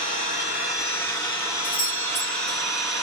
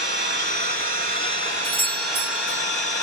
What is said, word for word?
(no speech)